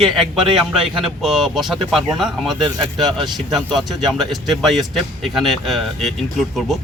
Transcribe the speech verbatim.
একবারে আমরা এখানে বসাতে পারবো না, আমাদের একটা সিদ্ধান্ত আছে যে আমরা স্টেপ বাই স্টেপ এখানে ইনক্লুড করব।